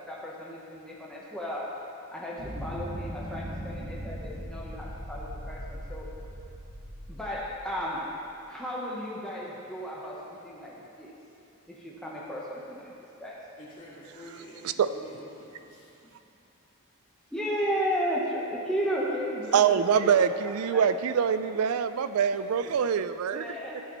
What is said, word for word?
that person is in Nippon as well. I had to follow him. I was trying to explain this. I said, no, you have to follow the person. So, but um, how will you guys go about something like this if you come across something like this, guys? Stop. Yeah, Keto. Oh, my bad, Keto. You right. Keto ain't even have. My bad, bro. Go ahead, man.